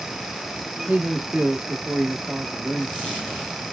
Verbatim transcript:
Hidden skills before you start to drink.